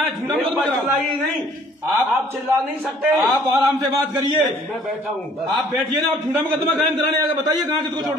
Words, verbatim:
झूठा मत चिल्लाइए नहीं, आप आप चिल्ला नहीं सकते, आप आराम से बात करिए। मैं बैठा हूँ, आप बैठिए ना, आप झूठा मुकदमा कायम कराने आगे बताइए कहाँ किसको छोड़